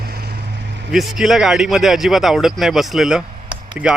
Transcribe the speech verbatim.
विस्कीला गाडीमध्ये अजिबात आवडत नाही बसलेलं. ती